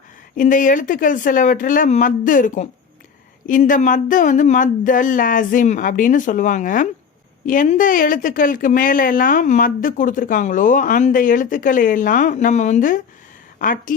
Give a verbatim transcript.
இந்த எழுத்துக்கள் சிலவற்றில் மத்து இருக்கும். இந்த மத்தை வந்து மத்தல் லாசிம் அப்படின்னு சொல்லுவாங்க. எந்த எழுத்துக்களுக்கு மேலே எல்லாம் மத்து கொடுத்துருக்காங்களோ அந்த எழுத்துக்களை எல்லாம் நம்ம வந்து அட்லீஸ்ட்